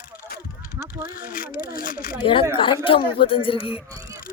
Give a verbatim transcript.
கரெக்டா முப்பத்தஞ்சு இருக்கு.